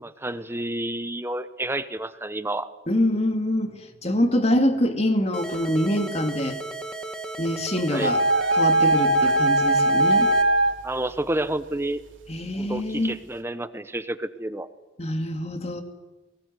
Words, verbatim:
まあ、感じを描いていますかね、今は。うんうんうん。じゃあ、ほんと大学院のこのにねんかんで、ね、進路がはい。変わってくるっていう感じですよね。あ、もうそこで本当に、へ本当大きい決え、断になりますね、就職っていうのは。なるほど。